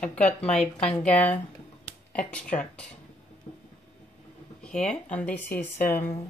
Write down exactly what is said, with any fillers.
I've got my banga extract here, and this is um,